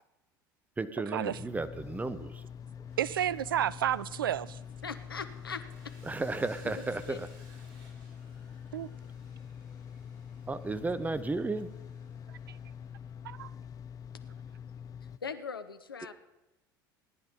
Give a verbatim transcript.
Pick two numbers. You got the numbers. It's saying at the top, five of twelve. uh, is that Nigerian? That girl be trapped.